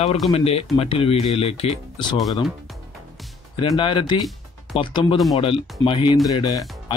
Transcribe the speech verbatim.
എല്ലാവർക്കും എൻ്റെ മറ്റൊരു വീഡിയോയിലേക്ക് സ്വാഗതം. രണ്ടായിരത്തി പത്തൊമ്പത് മോഡൽ മഹീന്ദ്രയുടെ